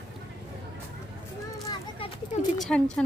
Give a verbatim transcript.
किती छान छान